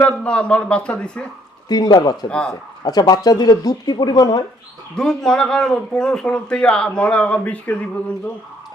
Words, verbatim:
বাচ্চা দিছে, তিনবার বাচ্চা দিছে। আচ্ছা, বাচ্চা দিলে দুধ কি পরিমাণ হয়? দুধ মনে করেন পনেরো ষোলো থেকে মনে বিশ কেজি পর্যন্ত।